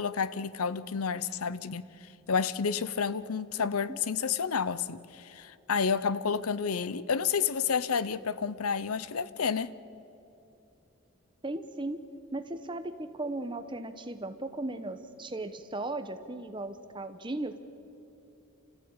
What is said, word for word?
colocar aquele caldo quinoa, sabe? Eu acho que deixa o frango com um sabor sensacional, assim. Aí eu acabo colocando ele. Eu não sei se você acharia pra comprar aí, eu acho que deve ter, né? Tem sim, mas você sabe que como uma alternativa um pouco menos cheia de sódio, assim, igual os caldinhos,